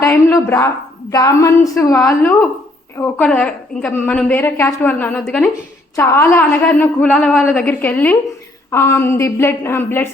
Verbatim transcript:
టైంలో బ్రా బ్రాహ్మణ్స్ వాళ్ళు ఒక ఇంకా మనం వేరే క్యాస్ట్ వాళ్ళని అనొద్దు కానీ చాలా అనగారిన కులాల వాళ్ళ దగ్గరికి వెళ్ళి ది బ్లడ్ బ్లడ్